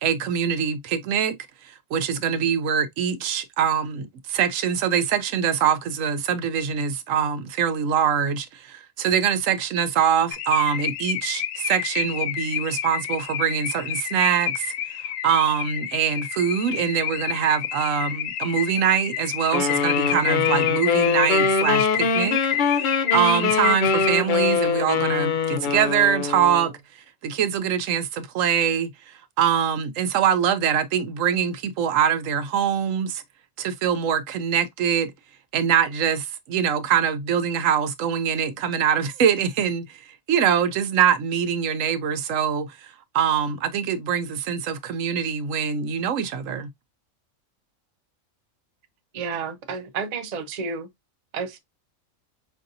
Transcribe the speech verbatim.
a community picnic, which is going to be where each um, section, so they sectioned us off because the subdivision is um, fairly large. So they're going to section us off, um, and each section will be responsible for bringing certain snacks um, and food. And then we're going to have um, a movie night as well. So it's going to be kind of like movie night slash picnic um, time for families. And we're all going to get together, talk. The kids will get a chance to play. Um, and so I love that. I think bringing people out of their homes to feel more connected and not just, you know, kind of building a house, going in it, coming out of it, and, you know, just not meeting your neighbors. So um, I think it brings a sense of community when you know each other. Yeah, I, I think so too. I